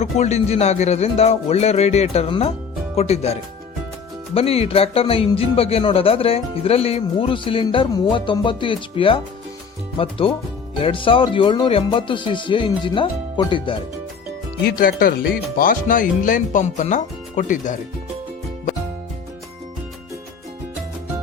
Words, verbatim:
Cooled engine ಆಗಿರೋದ್ರಿಂದ ಒಳ್ಳೆ radiator ಅನ್ನ ಕೊಟ್ಟಿದ್ದಾರೆ. ಬನ್ನಿ ಈ ಟ್ರ್ಯಾಕ್ಟರ್ ನ ಇಂಜಿನ್ ಬಗ್ಗೆ ನೋಡೋದಾದ್ರೆ ಇದರಲ್ಲಿ ಮೂರು ಸಿಲಿಂಡರ್ ಮೂವತ್ತೊಂಬತ್ತು ಎಚ್ ಪಿಯ ಮತ್ತು ಎರಡ್ ಸಾವಿರದ ಏಳ್ನೂರ ಎಂಬತ್ತು ಸಿಸಿಯ ಇಂಜಿನ್ ನ ಕೊಟ್ಟಿದ್ದಾರೆ. ಈ ಟ್ರ್ಯಾಕ್ಟರ್ ಅಲ್ಲಿ ಬಾಷ್ ನ ಇನ್ಲೈನ್ ಪಂಪ್ ಅನ್ನ ಕೊಟ್ಟಿದ್ದಾರೆ.